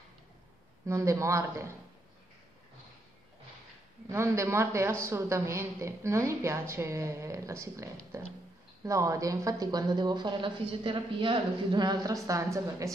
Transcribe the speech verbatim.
non demorde, non demorde assolutamente. Non mi piace la ciclette, la odio, infatti quando devo fare la fisioterapia lo chiudo in un'altra stanza perché